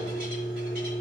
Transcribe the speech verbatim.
(no speech)